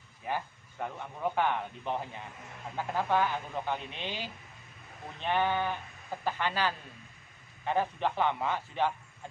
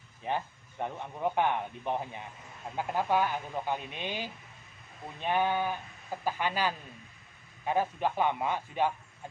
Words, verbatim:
ya, selalu anggur lokal di bawahnya. Karena kenapa? Anggur lokal ini punya ketahanan karena sudah lama, sudah